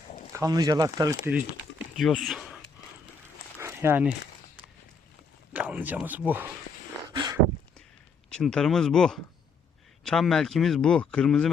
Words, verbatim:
Kanlıcalaklar diyoruz. Yani Kanlıcamız bu. Çıntarımız bu. Çam melkimiz bu. Kırmızı